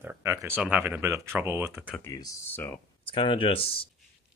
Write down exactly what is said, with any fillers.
There. Okay, so I'm having a bit of trouble with the cookies, so it's kind of just